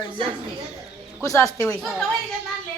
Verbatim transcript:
कुस असते वय